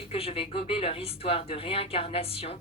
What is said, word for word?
que je vais gober leur histoire de réincarnation